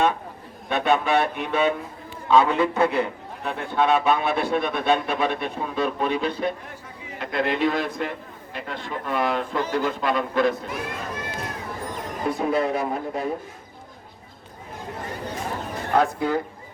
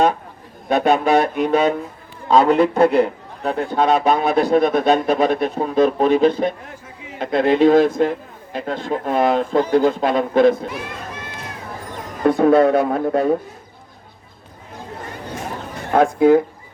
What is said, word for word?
যাতে আমরা ইউনিয়ন আওয়ামী লীগ থেকে যাতে সারা বাংলাদেশে যাতে জানতে পারে যে সুন্দর পরিবেশে একটা রেলি হয়েছে, একটা শোক দিবস পালন করেছে। বিসমিল্লাহির রহমানির রহিম। আজকে